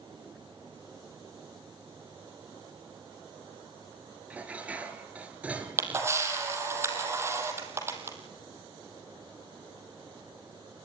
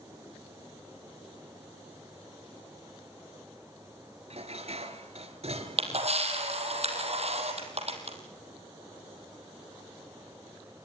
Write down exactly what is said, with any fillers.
(no speech)